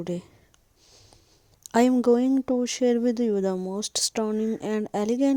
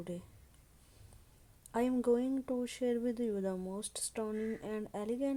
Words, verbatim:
today. I am going to share with you the most stunning and elegant